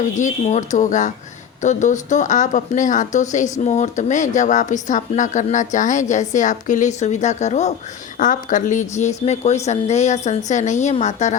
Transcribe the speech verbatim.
अभिजीत मुहूर्त होगा। तो दोस्तों आप अपने हाथों से इस मुहूर्त में जब आप स्थापना करना चाहें, जैसे आपके लिए सुविधा कर हो, आप कर लीजिए। इसमें कोई संदेह या संशय नहीं है। माता